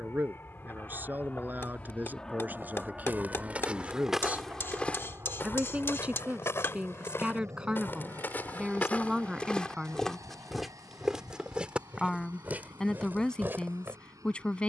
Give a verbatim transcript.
route and are seldom allowed to visit portions of the cave off these routes. Everything which exists being a scattered carnival, there is no longer any carnival. Arm, and that the rosy things which were vain